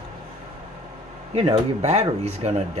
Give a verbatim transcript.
you know, your battery's going to